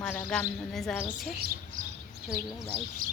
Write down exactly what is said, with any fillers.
મારા ગામનો નજારો છે, જોઈ લો ગાઈસ।